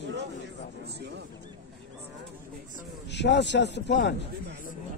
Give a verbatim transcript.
Shot, shot the punch.